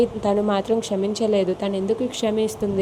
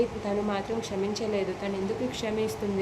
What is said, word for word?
తను మాత్రం క్షమించలేదు. తను ఎందుకు క్షమిస్తుంది?